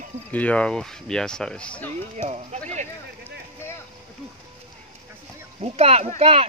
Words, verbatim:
Iya, uh, biasa wes. Iya. Buka, buka.